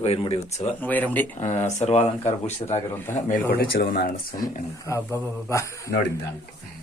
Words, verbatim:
ವೈರಮುಡಿ ಉತ್ಸವ ವೈರಮುಡಿ ಸರ್ವಾಲಂಕಾರ ಭೂಷಿತರಾಗಿರುವಂತಹ ಮೇಲ್ಕೋಟೆ ಚೆಲುವನಾರಾಯಣ ಸ್ವಾಮಿ ನೋಡಿದ್ದ